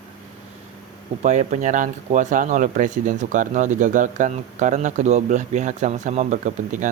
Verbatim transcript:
Upaya penyerahan kekuasaan oleh Presiden Soekarno digagalkan karena kedua belah pihak sama-sama berkepentingan